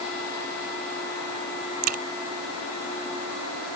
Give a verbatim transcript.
(no speech)